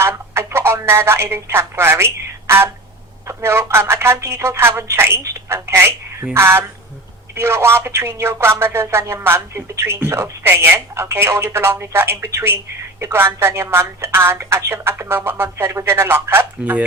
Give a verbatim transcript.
um, I put on there that it is temporary. Um, your um, account details haven't changed, okay? Yeah. Um, you are between your grandmother's and your mum's, in between sort of staying, okay? All your belongings are in between your grand's and your mum's, and actually at the moment, Mum said within a lockup, yeah.